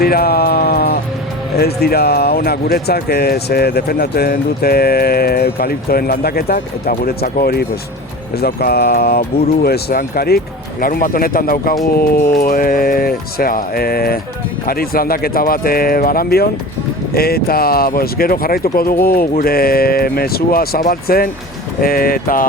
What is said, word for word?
Dira, ez dira ona guretzak, ez defendatzen dute eukaliptoen landaketak, eta guretzako hori pues, ez dauka buru, ez hankarik. Larun bat honetan daukagu e, zera, e, haritz landaketa bat e, Baranbion, eta pues, gero jarraituko dugu gure mezua zabaltzen, eta